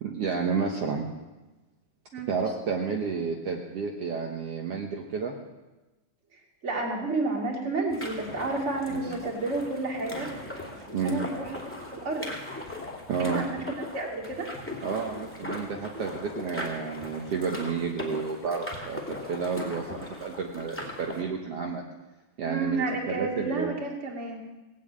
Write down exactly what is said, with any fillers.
يعني مثلا مم. تعرف تعملي تتبيل يعني مندي وكده؟ لا انا عمري ما عملت مندي، بس اعرف اعمل تتبيله وكل حاجه. انا مم. اللي بحطه في الارض. انت اه. عملت مندي قبل كده؟ اه عملت مندي، حتى جدتنا يعني في برميل وبعرف اتبلها، ووصلت في قلب الم- البرميل وتنعمل، يعني من مم، يعني الأكلات مجهز لها اللي. مكان كمان.